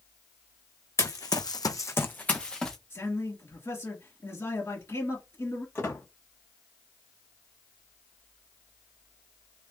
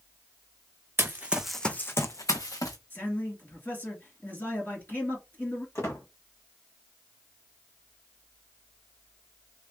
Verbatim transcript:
Stanley, the professor, and a Zyobite came up in the room.